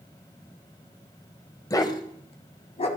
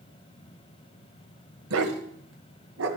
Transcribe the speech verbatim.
(no speech)